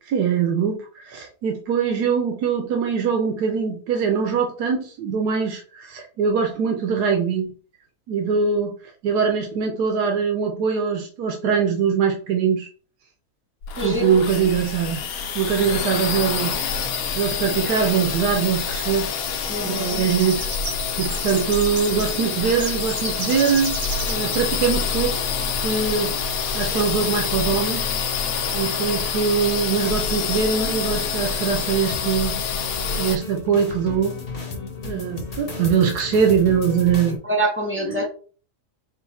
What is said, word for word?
Sim, é de grupo. E depois eu o que eu também jogo um bocadinho, quer dizer, não jogo tanto, dou mais eu gosto muito de rugby e dou e agora neste momento estou a dar um apoio aos aos treinos dos mais pequeninos. Tem sido uma coisa engraçada. Uma coisa engraçada ver vê-los praticar, vê-los jogar, vê-los crescer. É giro. E portanto gosto muito de ver, gosto muito de ver, eh, pratiquei muito pouco, porque acho que é um jogo mais para os homens, e por isso, mas gosto muito de ver e gosto, acho que graças a este, a este apoio que dou, eh, para vê-los crescer e vê-los. eh, Trabalhar com miúdos, é?